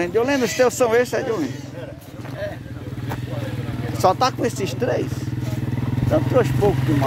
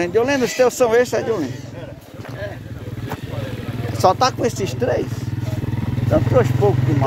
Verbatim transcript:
Diolene, os teus são esses, é, Diolene? É. Só tá com esses três? Então trouxe pouco demais.